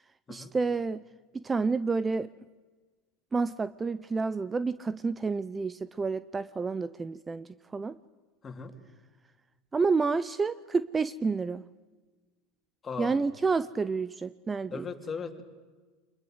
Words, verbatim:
Hı hı. İşte, bir tane, böyle, Maslak'ta bir plazada bir katın temizliği, işte, tuvaletler falan da temizlenecek falan. Hı hı. Ama maaşı kırk beş bin lira. Yani A! iki asgari ücret neredeyse. Evet, evet.